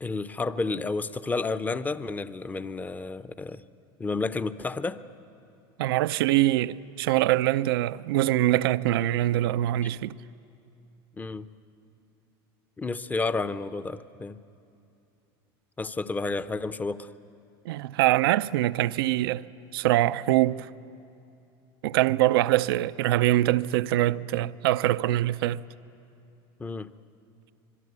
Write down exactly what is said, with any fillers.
الحرب ال- او استقلال ايرلندا من ال... من آه، المملكة المتحدة. انا ما اعرفش ليه شمال ايرلندا جزء من المملكه كانت من ايرلندا، لا ما عنديش فكره. مم. نفسي اقرا عن الموضوع ده اكتر يعني. حاسه تبقى حاجة حاجة مشوقة. انا عارف ان كان في صراع حروب، وكان برضه احداث ارهابيه امتدت لغايه اخر القرن اللي فات. مم.